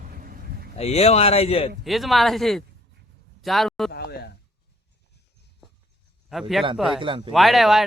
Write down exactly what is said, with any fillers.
हे मारायचे हेच मारायचे चार फेकतो वाईड आहे वाईड